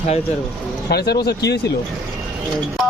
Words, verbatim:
সাড়ে চার বছর সাড়ে চার বছর কি হয়েছিল?